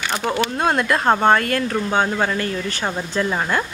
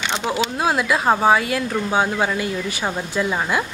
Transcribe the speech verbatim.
അപ്പോൾ ഒന്ന് വന്നിട്ട് ഹവായിയൻ റുംബ എന്ന് പറയുന്ന ഈ ഒരു ഷവർ ജെല്ലാണ്.